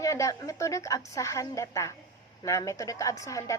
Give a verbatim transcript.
Ada metode keabsahan data. Nah, metode keabsahan data